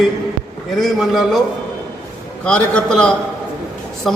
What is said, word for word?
ఎనిమిది మండలాల్లో కార్యకర్తల